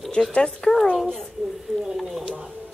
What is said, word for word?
Just us girls.